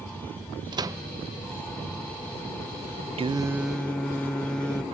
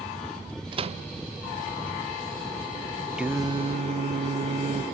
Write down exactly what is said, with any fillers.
Good